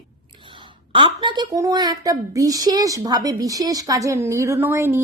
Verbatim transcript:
আপনাকে কোনো একটা বিশেষভাবে বিশেষ কাজের নির্ণয় নিয়ে